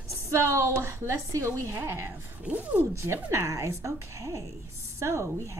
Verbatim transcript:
So let's see what we have. Ooh, Geminis. Okay, so we